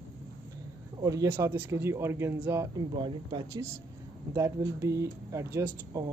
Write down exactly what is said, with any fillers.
और ये साथ इसके जी organza embroidered patches that will be adjust